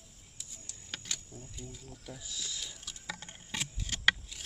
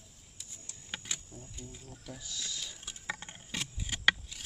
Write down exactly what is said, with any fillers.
Malaking butas.